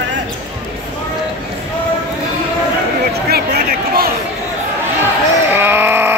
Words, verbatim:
What you got, Brandon? Come on!